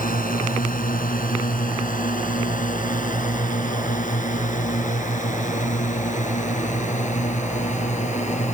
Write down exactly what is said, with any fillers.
(no speech)